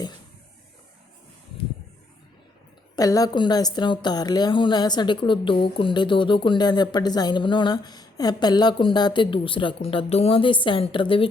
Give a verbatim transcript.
ਪਹਿਲਾ ਕੁੰਡਾ ਇਸ ਤਰ੍ਹਾਂ ਉਤਾਰ ਲਿਆ। ਹੁਣ ਇਹ ਸਾਡੇ ਕੋਲ ਦੋ ਕੁੰਡੇ ਦੋ ਦੋ ਕੁੰਡਿਆਂ ਦੇ ਆਪਾਂ ਡਿਜ਼ਾਈਨ ਬਣਾਉਣਾ। ਇਹ ਪਹਿਲਾ ਕੁੰਡਾ ਤੇ ਦੂਸਰਾ ਕੁੰਡਾ ਦੋਵਾਂ ਦੇ ਸੈਂਟਰ ਦੇ ਵਿੱਚ